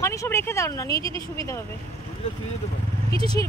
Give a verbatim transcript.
পানি সব রেখে দাও না, নিয়ে যেতে সুবিধা হবে। কিছু ছিল